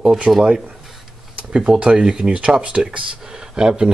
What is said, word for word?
ultralight. People will tell you you can use chopsticks. I happen